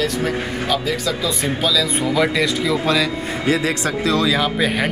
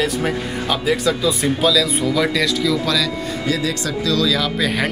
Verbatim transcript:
इसमें आप देख सकते हो सिंपल एंड सोबर टेस्ट के ऊपर है। ये देख सकते हो यहाँ पे हैंड